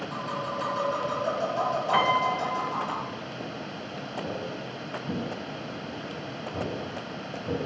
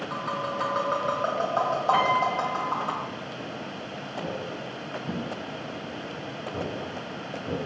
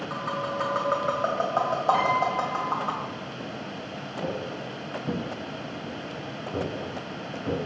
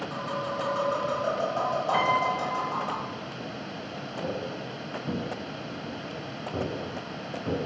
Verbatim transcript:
(no speech)